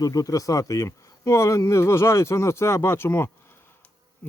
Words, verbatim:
дотрясати їм. Ну, але незважаючи на це, бачимо,